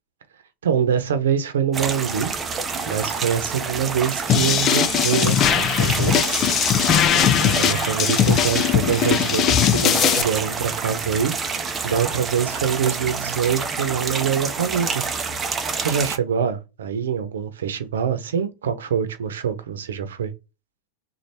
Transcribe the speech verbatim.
Então, dessa vez foi no Morumbi, mas foi a segunda vez que eu já fui, né? Da outra vez foi em dois mil e dezoito lá no Lollapalooza. Você já chegou aí em algum festival assim? Qual que foi o último show que você já foi?